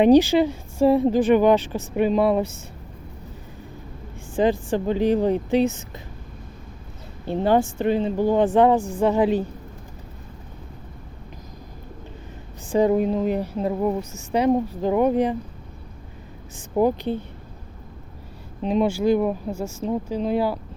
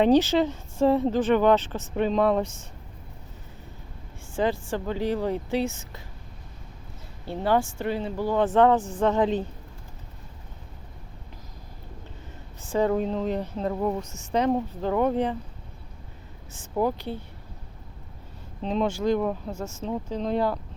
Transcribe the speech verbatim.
Раніше це дуже важко сприймалось. Серце боліло, і тиск, і настрою не було, а зараз взагалі все руйнує нервову систему, здоров'я, спокій. Неможливо заснути. Ну, я